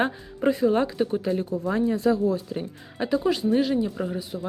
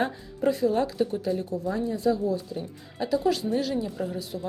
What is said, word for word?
профілактику та лікування загострень, а також зниження прогресування